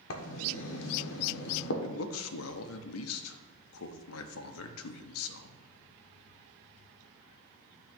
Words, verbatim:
It looks well, at least, quoth my father to himself.